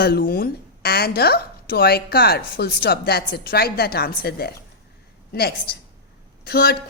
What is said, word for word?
balloon and a toy car. Full stop. That's it. Write that answer there. Next, third